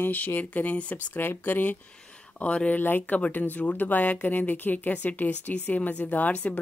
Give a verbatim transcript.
Share करें, subscribe करें और लाइक का बटन ज़रूर दबाया करें। देखिए कैसे टेस्टी से मज़ेदार से